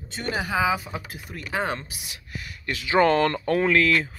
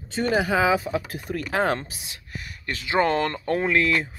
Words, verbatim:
two and a half up to three amps is drawn only